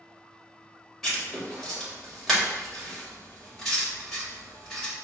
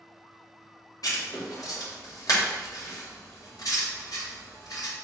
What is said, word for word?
(no speech)